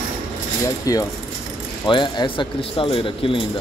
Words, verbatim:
E aqui, ó. Olha essa cristaleira, que linda.